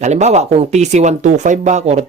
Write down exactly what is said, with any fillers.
Halimbawa, kung T C one twenty-five back or